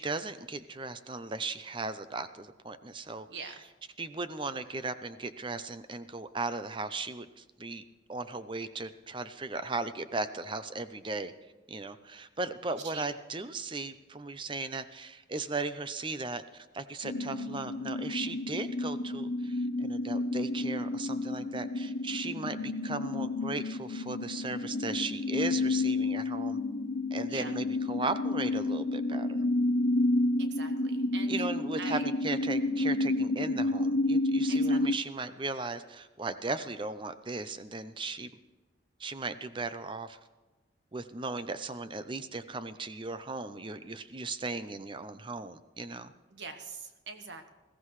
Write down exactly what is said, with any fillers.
doesn't get dressed unless she has a doctor's appointment, so Yeah. she wouldn't wanna get up and get dressed and and go out of the house. She would f be on her way to try to figure out how to get back to the house every day, you know? But but what She I do see from what you're saying that is letting her see that, like you said, tough love. Now, if she did go to an adult daycare or something like that, she might become more grateful for the service that she is receiving at home and then Yeah. maybe cooperate a little bit better. Exactly, and You know, and and with I having caretake caretaking in the home, you you see what I mean? She Exactly. might realize, "Well, I definitely don't want this," and then she she might do better off with knowing that someone at least they're coming to your home. You're you're you're staying in your own home, you know? Yes, exact